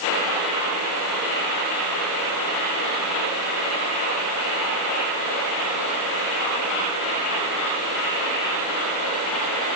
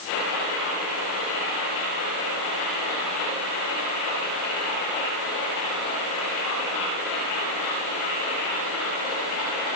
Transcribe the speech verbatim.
(no speech)